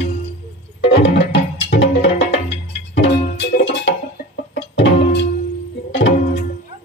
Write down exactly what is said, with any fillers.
(no speech)